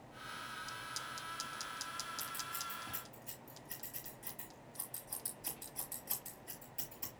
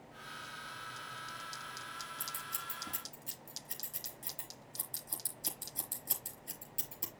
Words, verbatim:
(no speech)